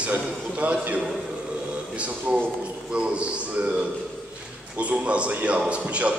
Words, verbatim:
депутатів. Після того поступила позовна заява спочатку